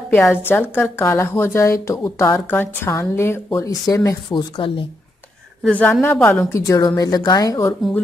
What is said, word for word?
प्याज जलकर काला हो जाए तो उतार कर छान लें और इसे महफूज कर लें। रोजाना बालों की जड़ों में लगाएं और उंगली